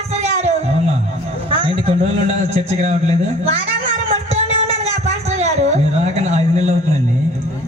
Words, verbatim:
Pastor గారు. అవునా? ఏంటి కొన్ని రోజులు ఉండగా చర్చికి రావట్లేదు? వారం వారం వస్తూనే ఉన్నాను పాస్టర్ గారు. మీరు రాక ఐదు నెలలు అవుతుందండి.